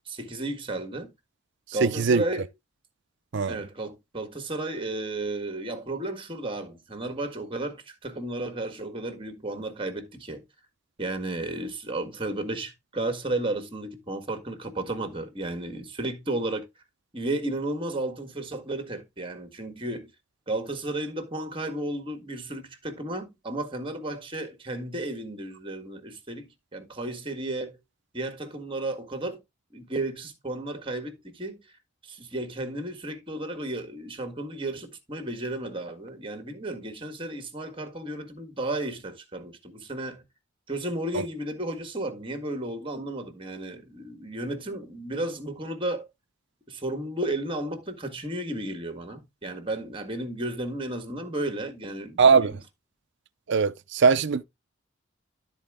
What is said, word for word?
sekize yükseldi. sekize Galatasaray yükseldi. Ha. evet Gal- Galatasaray e, ya problem şurada abi. Fenerbahçe o kadar küçük takımlara karşı o kadar büyük puanlar kaybetti ki. Yani Fe- Beş- Galatasaray'la arasındaki puan farkını kapatamadı. Yani sürekli olarak ve inanılmaz altın fırsatları tepti yani. Çünkü Galatasaray'ın da puan kaybı oldu bir sürü küçük takıma ama Fenerbahçe kendi evinde üzerine üstelik yani Kayseri'ye diğer takımlara o kadar gereksiz puanlar kaybetti ki ya kendini sürekli olarak o ya- şampiyonluk yarışı tutmayı beceremedi abi. Yani bilmiyorum geçen sene İsmail Kartal yönetiminde daha iyi işler çıkarmıştı. Bu sene Jose Mourinho Abi, gibi de bir hocası var. Niye böyle oldu anlamadım. Yani yönetim biraz bu konuda sorumluluğu eline almaktan kaçınıyor gibi geliyor bana. Yani ben ya benim gözlemim en azından böyle. Yani abi, evet. Sen şimdi